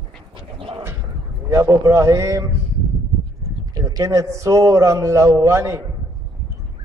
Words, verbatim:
يا ابو ابراهيم الكنت صورة ملونة